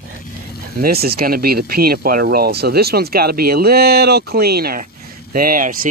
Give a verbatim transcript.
And this is going to be the peanut butter roll. So this one's got to be a little cleaner. There, see?